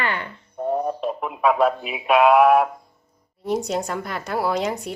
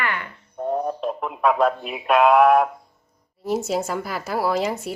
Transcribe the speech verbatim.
ครับขอบคุณครับสวัสดีครับได้ยินเสียงสัมผัสทั้งอยังศรี